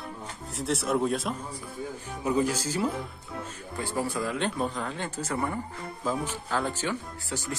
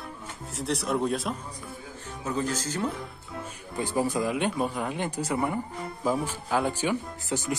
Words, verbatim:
¿Te sientes orgulloso? ¿Orgullosísimo? Pues vamos a darle, vamos a darle. Entonces, hermano, vamos a la acción. ¿Estás listo?